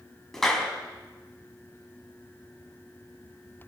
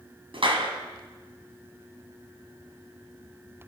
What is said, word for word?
(no speech)